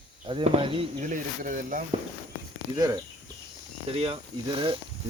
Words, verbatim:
அதே மாதிரி இதில் இருக்கிறதெல்லாம் இதர சரியா இதர